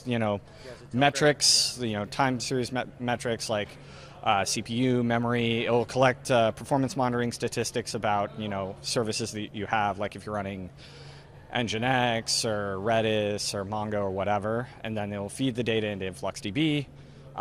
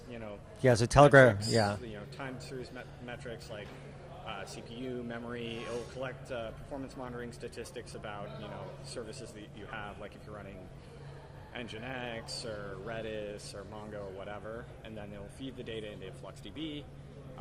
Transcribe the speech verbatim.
you know, yeah, so metrics, yeah. you know, time series met metrics like uh, C P U, memory. It will collect uh, performance monitoring statistics about, you know, services that you have, like if you're running Nginx or Redis or Mongo or whatever, and then it'll feed the data into InfluxDB.